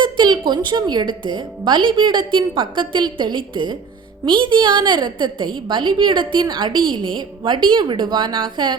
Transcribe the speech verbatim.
இரத்தத்தில் கொஞ்சம் எடுத்து பலிபீடத்தின் பக்கத்தில் தெளித்து மீதியான இரத்தத்தை பலிபீடத்தின் அடியிலே வடிய விடுவானாக.